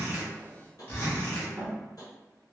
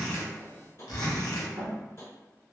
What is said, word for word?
(no speech)